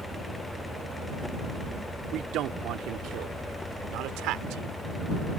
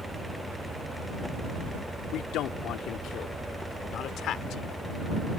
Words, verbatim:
We don't want him killed. Not attacked.